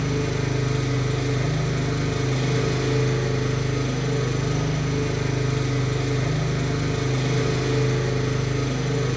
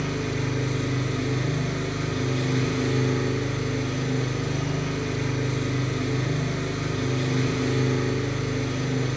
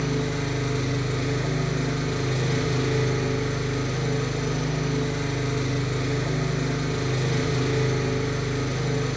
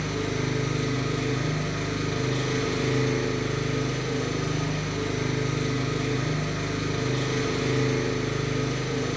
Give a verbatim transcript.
(no speech)